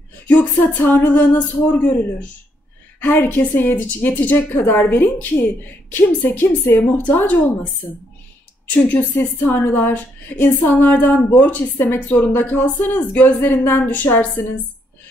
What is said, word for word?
Yoksa tanrılığına sor görülür. Herkese yetecek kadar verin ki kimse kimseye muhtaç olmasın. Çünkü siz tanrılar insanlardan borç istemek zorunda kalsanız gözlerinden düşersiniz.